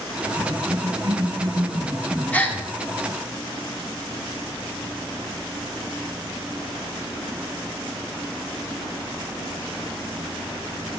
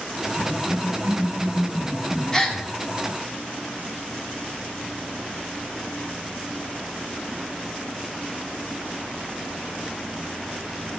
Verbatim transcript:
(no speech)